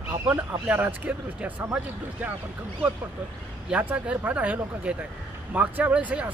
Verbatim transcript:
आपण आपल्या राजकीयदृष्ट्या सामाजिकदृष्ट्या आपण कमकुवत पडतो, याचा गैरफायदा हे लोक घेत आहेत। मागच्या वेळेसही